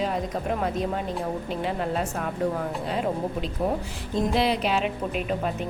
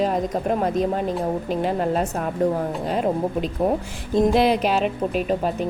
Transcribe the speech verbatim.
அதுக்கப்புறம் மதியமாக நீங்கள் ஊட்டினீங்கன்னா நல்லா சாப்பிடுவாங்க, ரொம்ப பிடிக்கும். இந்த கேரட் பொட்டேட்டோ பார்த்திங்க